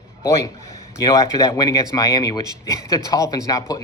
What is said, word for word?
boing. You know, after that win against Miami, which the Dolphins not putting